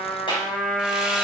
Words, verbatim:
(no speech)